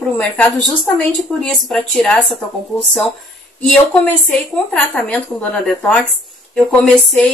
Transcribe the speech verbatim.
para o mercado justamente por isso, para tirar essa tua compulsão. E eu comecei com o tratamento com Dona Detox, eu comecei